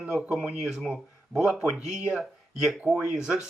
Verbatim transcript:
комунізму була подія, якої за всі